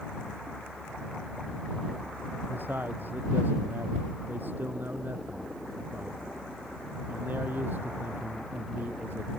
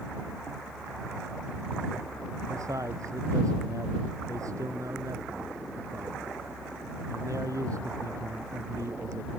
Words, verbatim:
Besides, it doesn't matter. They still know nothing. And they are used to thinking of me as a